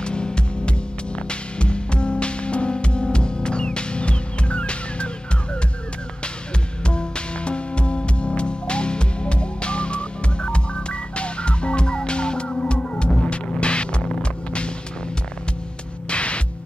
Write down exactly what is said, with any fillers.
(no speech)